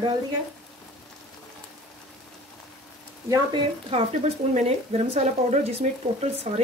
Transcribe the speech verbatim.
डाल दिया है। यहाँ पे हाफ टेबल स्पून मैंने गरम मसाला पाउडर, जिसमें टोटल सारे